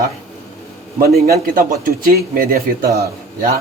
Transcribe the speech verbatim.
Mendingan kita buat cuci media filter ya.